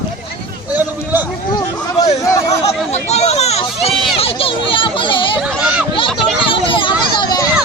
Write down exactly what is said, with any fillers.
Ay,